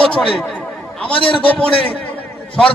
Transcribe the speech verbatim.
বছরে আমাদের গোপনে